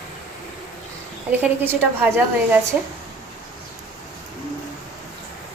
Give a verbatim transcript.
আর এখানে কিছুটা ভাজা হয়ে গেছে।